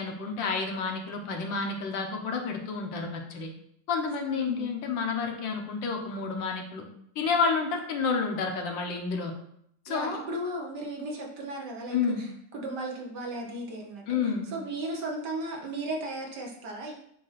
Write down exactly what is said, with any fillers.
అనుకుంటే ఐదు మానికలు, పది మానికల దాకా కూడా పెడుతూ ఉంటారు పచ్చడి. కొంతమంది ఏంటి అంటే మన వరకే అనుకుంటే ఒక మూడు మానికలు తినేవాళ్ళుంటారు, తిన్నోళ్ళుంటారు కదా! మళ్ళీ ఇందులో. So yeah! ఇప్పుడు మీరు ఇన్ని చెప్తున్నారు గదా! లైక్ హ్మ్. కుటుంబాలకివ్వాలి అది ఇది అన్నట్టు. హ్మ్. సో, మీరు సొంతంగా మీరే తయారు చేస్తారా?